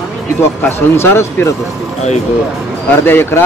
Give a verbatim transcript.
की तो अख्खा संसारच फिरत असते. अर्ध्या एकरा